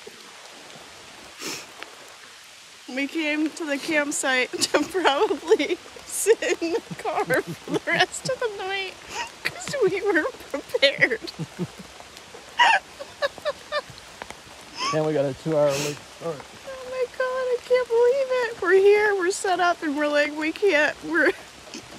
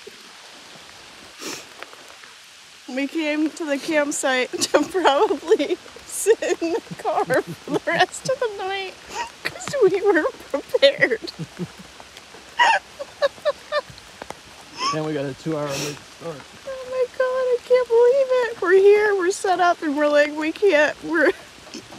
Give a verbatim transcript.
We came to the campsite to probably sit in the car for the rest of the night because we were prepared. And we got a two hour wait start. Oh my god, I can't believe it. We're here, we're set up, and we're like, we can't, we're